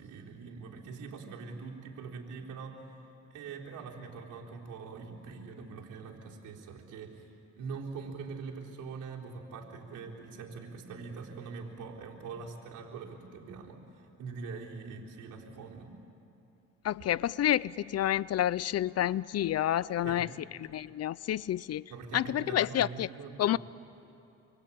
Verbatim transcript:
di lingue, perché sì, posso capire tutti quello che dicono, e però alla fine tolgono anche un po' il brio da quello che è la vita stessa, perché non comprendere le persone può far parte del senso di questa vita, secondo me è un po', è un po' la stragola che tutti abbiamo, quindi direi sì, la seconda. Ok, posso dire che effettivamente l'avrei scelta anch'io, secondo me sì, è meglio. Sì, sì, sì. Ma perché Anche perché poi sì, nell'anime ok, dicono... comunque